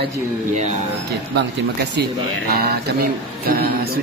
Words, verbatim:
aja. Ya. Okey, bang, terima kasih. Uh, kami uh,